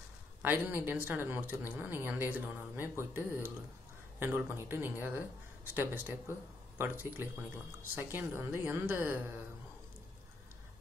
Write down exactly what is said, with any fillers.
Ideal நீங்கள் tenth standard முடிச்சிருந்தீங்கன்னா நீங்கள் எந்த ஏஜில் வேணாலுமே போயிட்டு என்ரோல் பண்ணிவிட்டு நீங்கள் அதை ஸ்டெப் பை ஸ்டெப்பு படித்து கிளியர் பண்ணிக்கலாம். செகண்ட் வந்து எந்த